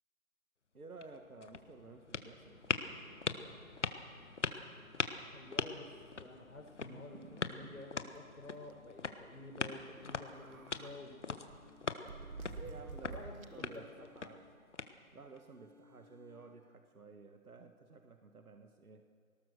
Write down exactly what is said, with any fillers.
ايه رايك يا مستر ابراهيم في اللي بيحصل؟ حاسس ان هو الفتره بقت تقيله ايه يا عم؟ ده الواحد اصلا بيفتحها الواحد اصلا بيفتحها عشان يقعد يضحك شويه. انت انت شكلك متابع ناس ايه